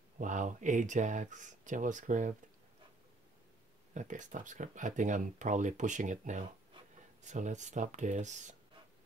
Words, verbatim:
Wow, Ajax, JavaScript. Okay, stop script. I think I'm probably pushing it now. So let's stop this.